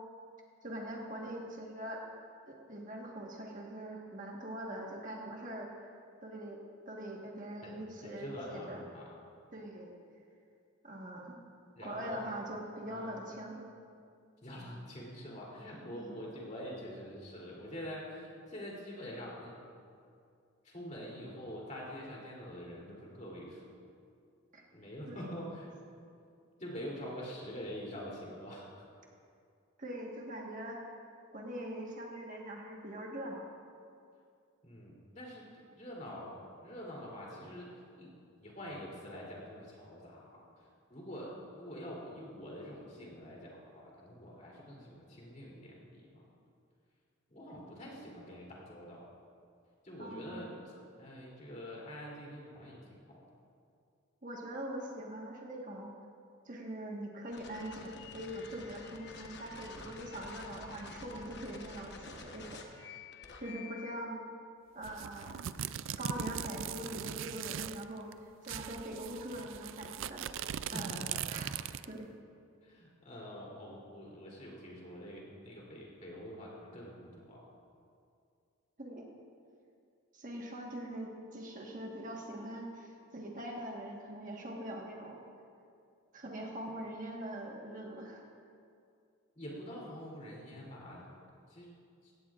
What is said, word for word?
就感觉国内其实呃人口确实是蛮多的，就干什么事儿都得都得跟别人一起很热闹是接着。吧？对，嗯，国然后外的话就比较冷嗯。清。比较冷清是吧？我我我也确实是，我现在现在基本上出门以后，大街上见到的人都是个位数，没有 对就没有超过十个人以上的情况。对，就感觉国内相对来讲还是比较热闹。嗯，但是热闹热闹的话，其实一你换一个词来讲就是嘈杂哈。如果如果要我以我的这种性格来讲的话，可能我还是更喜欢清静一点的地方。我好像不太喜欢跟人打交道，就我觉得，嗯，哎，这个安安静静好像也挺好的。我觉得我喜欢的是那种，就是你可以安静，可以有自己的空间，但是如果你想热闹的话，你说不定就可以热闹起来的那种。就是不像呃方圆百里无一人，然后像在北欧住的那种感觉。呃，对嗯，哦，我我是有听说那个那个北北欧的话，可能更孤独啊。对，所以说就是即使是比较喜欢自己待着的人，可能也受不了那种特别荒无人烟的日子。也不到荒无人烟吧。其实